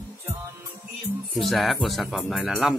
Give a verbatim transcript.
Giá của sản phẩm này là năm